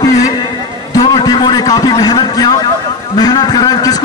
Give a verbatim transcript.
दोनों टीमों ने काफी मेहनत किया, मेहनत कर रहे हैं। किसको